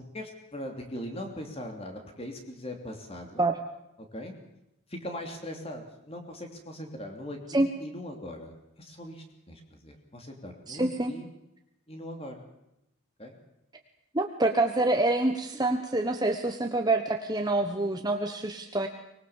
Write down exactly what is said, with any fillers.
queres separar daquilo e não pensar nada, porque é isso que lhes é passado, Claro. ok? Fica mais estressado, não consegue se concentrar no aqui Sim, e no agora. É só isto que tens que fazer, concentrar no sim, sim. aqui e no agora, ok? Não, por acaso era era interessante, não sei, eu sou sempre aberta aqui a novos novas sugestões.